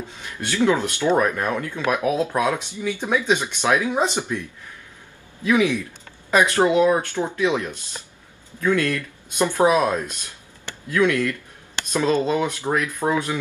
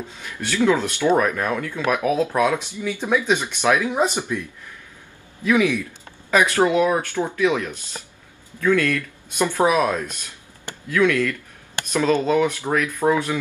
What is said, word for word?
is you can go to the store right now and you can buy all the products you need to make this exciting recipe. You need extra large tortillas. You need some fries. You need some of the lowest grade frozen